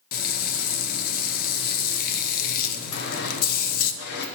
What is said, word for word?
(no speech)